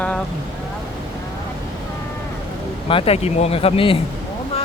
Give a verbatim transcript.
มาแต่กี่โมงกันครับนี่